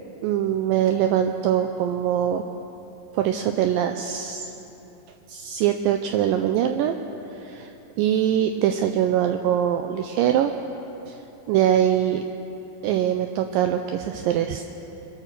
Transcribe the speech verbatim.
mm, me levanto como por eso de las siete, ocho de la mañana y desayuno algo ligero. De ahí eh, me toca lo que es hacer es